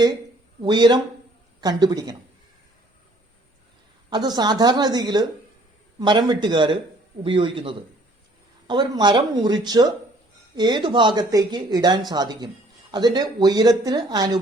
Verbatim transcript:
ഉയരം കണ്ടുപിടിക്കണം. അത് സാധാരണഗതിയിൽ മരം വെട്ടുകാർ ഉപയോഗിക്കുന്നത്, അവർ മരം മുറിച്ച് ഏതു ഭാഗത്തേക്ക് ഇടാൻ സാധിക്കും അതിന്റെ ഉയരത്തിന് അനു